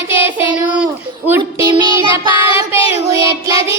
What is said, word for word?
చేసెను ఉట్టి మీద పాల పెరుగు ఎట్లా